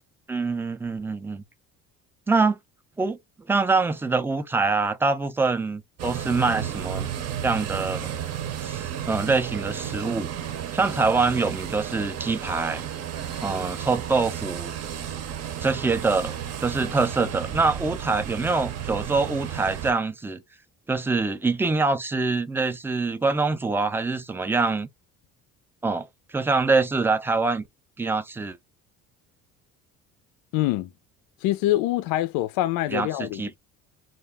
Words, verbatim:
嗯嗯嗯嗯嗯。那屋像这样子的屋台啊，大部分都是卖什么样的呃类型的食物？像台湾有名就是鸡排、呃臭豆腐这些的，就是特色的。那乌台有没有九州乌台这样子，就是一定要吃类似关东煮啊，还是什么样？哦、就像类似来台湾一定要吃，嗯，其实乌台所贩卖一定的料理。要吃鸡。